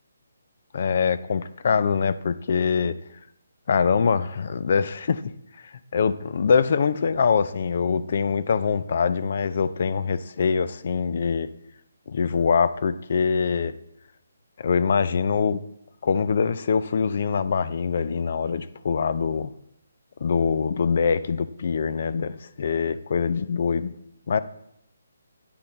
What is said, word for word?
É complicado, né? Porque, caramba, deve, eu, deve ser muito legal, assim. Eu tenho muita vontade, mas eu tenho um receio, assim, de, de voar, porque eu imagino como que deve ser o friozinho na barriga ali na hora de pular do, do, do deck, do pier, né? Deve ser coisa de doido. Mas